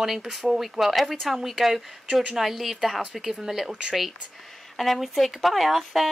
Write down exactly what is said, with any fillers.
morning before we, well, every time we go, George and I leave the house, we give him a little treat. And then we say, goodbye, Arthur.